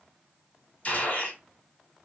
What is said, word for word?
(no speech)